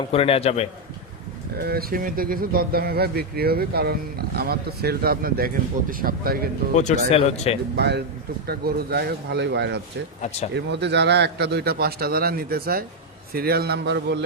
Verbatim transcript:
করে নেওয়া যাবে? সীমিত কিছু দরদামে ভাই বিক্রি হবে, কারণ আমার তো সেলটা আপনি দেখেন প্রতি সপ্তাহে কিন্তু প্রচুর সেল হচ্ছে, টুকটাক গরু যাই হোক ভালোই বাইর হচ্ছে। আচ্ছা, এর মধ্যে যারা একটা দুইটা পাঁচটা যারা নিতে চায় সিরিয়াল নাম্বার বললে